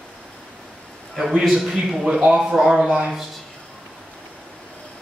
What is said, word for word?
that we as a people would offer our lives to you.